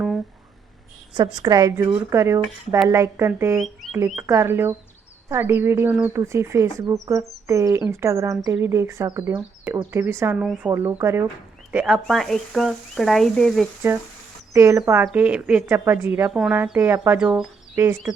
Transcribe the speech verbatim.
ਨੂੰ ਸਬਸਕ੍ਰਾਈਬ ਜ਼ਰੂਰ ਕਰਿਓ, ਬੈਲ ਆਈਕਨ ਤੇ ਕਲਿੱਕ ਕਰ ਲਿਓ। ਸਾਡੀ ਵੀਡੀਓ ਨੂੰ ਤੁਸੀਂ ਫੇਸਬੁੱਕ ਤੇ ਇੰਸਟਾਗ੍ਰਾਮ ਤੇ ਵੀ ਦੇਖ ਸਕਦੇ ਹੋ, ਤੇ ਉੱਥੇ ਵੀ ਸਾਨੂੰ ਫੋਲੋ ਕਰਿਓ। ਤੇ ਆਪਾਂ ਇੱਕ ਕੜਾਈ ਦੇ ਵਿੱਚ ਤੇਲ ਪਾ ਕੇ ਵਿੱਚ ਆਪਾਂ ਜੀਰਾ ਪਾਉਣਾ, ਤੇ ਆਪਾਂ ਜੋ ਪੇਸਟ